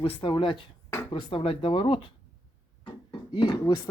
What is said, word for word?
выставлять, проставлять до ворот и выставлять.